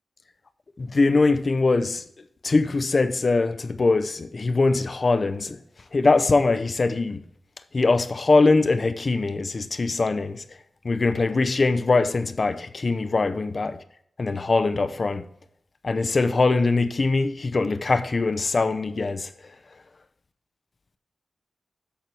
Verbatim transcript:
The annoying thing was Tuchel said uh, to the boys he wanted Haaland. He, that summer he said he he asked for Haaland and Hakimi as his two signings. We were going to play Reece James right centre back, Hakimi right wing back, and then Haaland up front. And instead of Haaland and Hakimi, he got Lukaku and Saul Niguez.